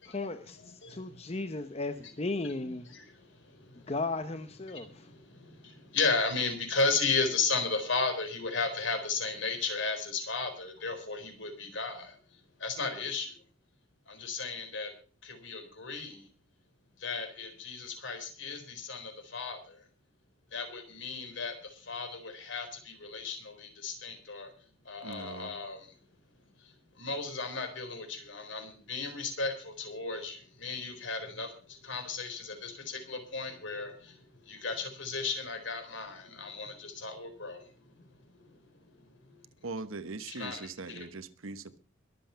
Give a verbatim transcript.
points to Jesus as being God himself. Yeah, I mean, because he is the Son of the Father, he would have to have the same nature as his Father. Therefore, he would be God. That's not an issue. I'm just saying that, can we agree that if Jesus Christ is the Son of the Father, that would mean that the Father would have to be relationally distinct, or uh, mm-hmm. um, Moses, I'm not dealing with you. I'm, I'm being respectful towards you. Me and you've had enough conversations at this particular point where you got your position, I got mine. I want to just talk with bro. Well, the issue is, is that you're just presuppose.